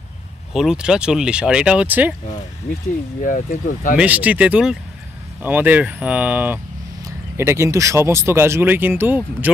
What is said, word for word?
হলুদটা চল্লিশ, আর এটা হচ্ছে মিষ্টি তেঁতুল। মিষ্টি তেঁতুল আমাদের এটা কিন্তু সমস্ত গাছগুলোই কিন্তু